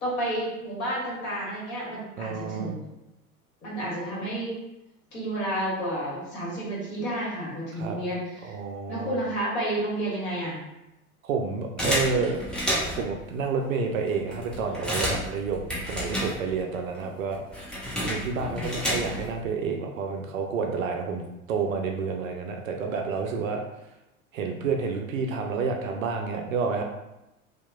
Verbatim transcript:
อืมครับอ๋อผมเออผมนั่งรถเมล์ไปเองนะครับเป็นตอนของระดับมัธยมสมัยที่ผมไปเรียนตอนนั้นนะครับก็มีที่บ้านก็ไม่ค่อยอยากให้นั่งไปเองหรอกเพราะมันเขากลัวอันตรายนะผมโตมาในเมืองอะไรเงี้ยนะแต่ก็แบบเรารู้สึกว่าเห็นเพื่อนเห็นรุ่นพี่ทำแล้วก็อยากทำบ้างเงี้ยนึกออกไหมครับ